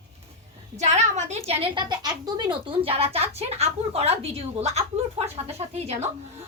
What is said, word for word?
যারা আমাদের চ্যানেলটাতে একদমই নতুন, যারা চাচ্ছেন আপুর করা ভিডিওগুলো আপলোড হওয়ার সাথে সাথেই যেন